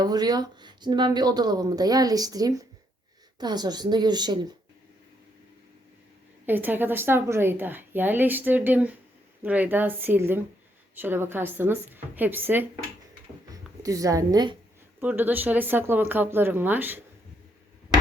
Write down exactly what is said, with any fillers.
vuruyor. Şimdi ben bir oda lavabamı da yerleştireyim. Daha sonrasında görüşelim. Evet arkadaşlar, burayı da yerleştirdim. Burayı da sildim. Şöyle bakarsanız hepsi düzenli. Burada da şöyle saklama kaplarım var.